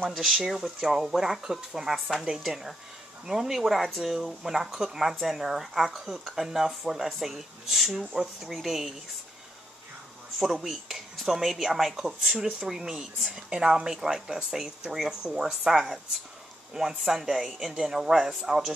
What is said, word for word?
wanted to share with y'all what I cooked for my Sunday dinner. Normally what I do when I cook my dinner, I cook enough for, let's say, two or three days for the week. So maybe I might cook two to three meats, and I'll make like, let's say, three or four sides on Sunday, and then the rest I'll just